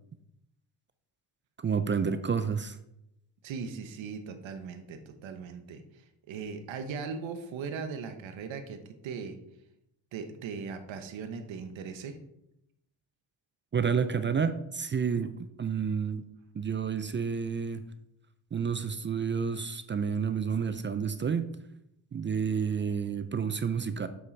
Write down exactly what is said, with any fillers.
como aprender cosas. Sí, sí, sí, totalmente, totalmente. Eh, ¿hay algo fuera de la carrera que a ti te, te, te apasione, te interese? Fuera de la carrera, sí, mm, yo hice unos estudios también en la misma universidad donde estoy de producción musical.